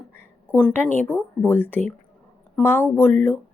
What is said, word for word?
কোনটা নেব বলতে। মাও বলল